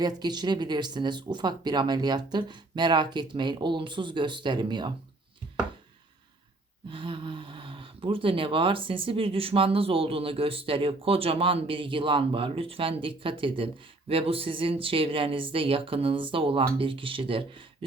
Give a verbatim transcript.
ameliyat geçirebilirsiniz. Ufak bir ameliyattır. Merak etmeyin. Olumsuz göstermiyor. Burada ne var? Sinsi bir düşmanınız olduğunu gösteriyor. Kocaman bir yılan var. Lütfen dikkat edin. Ve bu sizin çevrenizde, yakınınızda olan bir kişidir.